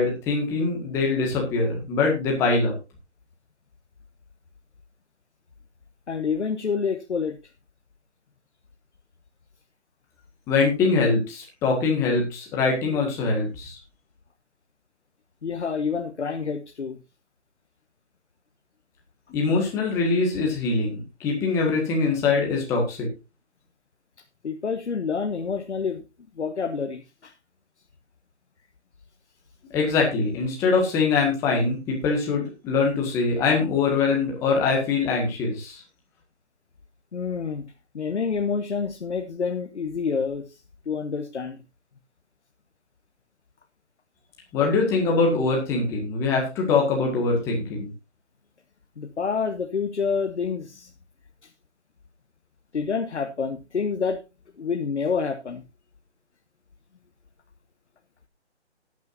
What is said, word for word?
thinking they'll disappear, but they pile up. and eventually exploit. Venting helps, talking helps, writing also helps. Yeah, even crying helps too. Emotional release is healing. Keeping everything inside is toxic. People should learn emotionally vocabulary. Exactly. Instead of saying I'm fine, people should learn to say I'm overwhelmed or I feel anxious. Hmm. Naming emotions makes them easier to understand. What do you think about overthinking? We have to talk about overthinking. The past, the future, things didn't happen, things that will never happen.